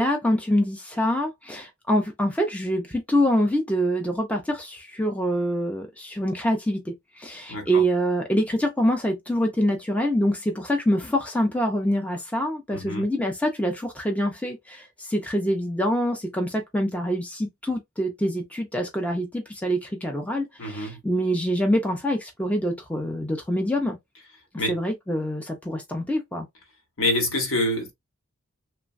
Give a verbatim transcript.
Là, quand tu me dis ça, en f en fait, j'ai plutôt envie de de repartir sur, heu, sur une créativité D'accord. et heu et l'écriture pour moi, ça a toujours été naturel, donc c'est pour ça que je me force un peu à revenir à ça, parce Mmh que je me mh. dis: «Ben, ça, tu l'as toujours très bien fait. C'est très évident, c'est comme ça que même tu as réussi toutes tes tes études, ta scolarité, plus à l'écrit qu'à l'oral». Mmh mh. Mais j'ai jamais pensé à explorer d'autres, heu, d'autres médiums. C'est Mais vrai que ça pourrait se tenter, quoi. mais est-ce que ce que